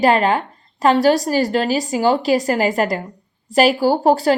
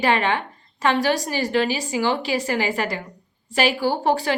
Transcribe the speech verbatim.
दारा थामजौ स्निजिद' नि सिङाव केस होनाय जादों, जायखौ पक्स'नि